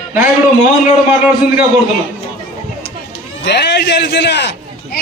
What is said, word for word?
నాయకుడు మోహన్ గౌడ్ మాట్లాడుతుందిగా కోరుతున్నా. జై జనసేన.